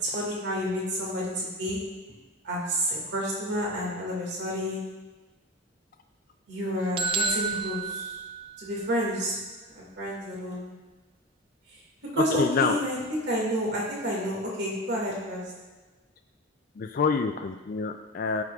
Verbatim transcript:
It's funny how you meet somebody today as a customer and all of a sudden you're getting close to be friends, uh, friends alone. Because Okay, okay, now I think I know. I think I know. Okay, go ahead first. before you continue, uh,